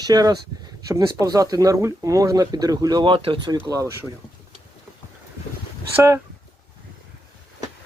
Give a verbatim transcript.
Ще раз, щоб не сповзати на руль, можна підрегулювати оцею клавішою. Все.